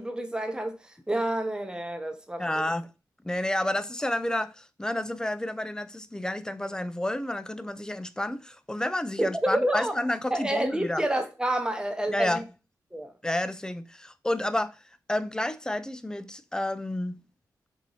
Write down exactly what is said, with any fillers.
wirklich sagen kannst, ja, nee, nee, das war... Ja, nee, nee, aber das ist ja dann wieder, ne, da sind wir ja wieder bei den Narzissten, die gar nicht dankbar sein wollen, weil dann könnte man sich ja entspannen. Und wenn man sich entspannt, genau. weiß man, dann kommt die Droge wieder. Er liebt ja das Drama. Er, er, ja, ja. Er ja, ja, deswegen. Und aber ähm, gleichzeitig mit... Ähm,